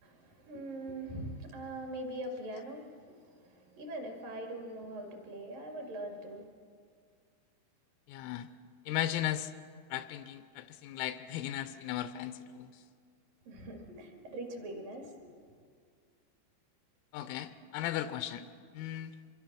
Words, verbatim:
Hmm, uh, maybe a piano. Even if I don't know how to play, I would learn to. Yeah, imagine us practicing, practicing like beginners in our fancy rooms. Rich beginners. Okay, another question. Mm,